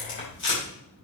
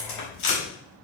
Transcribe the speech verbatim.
(no speech)